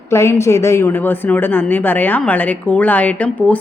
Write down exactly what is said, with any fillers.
Claim ചെയ്ത് യൂണിവേഴ്സിനോട് നന്ദി പറയാം. വളരെ കൂളായിട്ടും